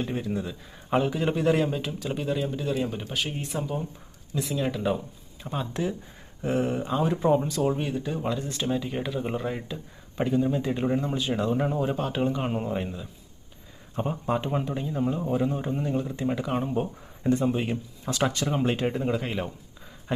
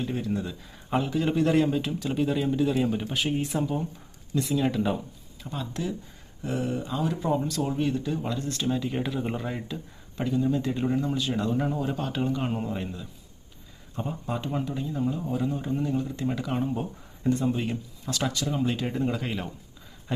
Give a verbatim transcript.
വരുന്നത്. ആളുകൾക്ക് ചിലപ്പോൾ ഇതറിയാൻ പറ്റും, ചിലപ്പോൾ ഇതറിയാൻ പറ്റും ഇതറിയാൻ പറ്റും പക്ഷേ ഈ സംഭവം മിസ്സിംഗ് ആയിട്ടുണ്ടാവും. അപ്പോൾ അത് ആ ഒരു പ്രോബ്ലം സോൾവ് ചെയ്തിട്ട് വളരെ സിസ്റ്റമാറ്റിക്കായിട്ട് റെഗുലറായിട്ട് പഠിക്കുന്ന ഒരു മെത്തേഡിലൂടെയാണ് നമ്മൾ ചെയ്യുന്നത്. അതുകൊണ്ടാണ് ഓരോ പാർട്ടുകളും കാണണമെന്ന് പറയുന്നത്. അപ്പോൾ പാർട്ട് വൺ തുടങ്ങി നമ്മൾ ഓരോന്ന് ഓരോന്ന് നിങ്ങൾ കൃത്യമായിട്ട് കാണുമ്പോൾ എന്ത് സംഭവിക്കും, ആ സ്ട്രക്ചർ കംപ്ലീറ്റ് ആയിട്ട് നിങ്ങളുടെ കയ്യിലാവും.